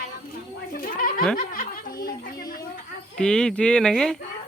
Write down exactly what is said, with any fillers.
হ্যাঁ টি জি নাকি